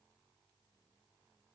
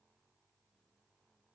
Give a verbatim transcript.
(no speech)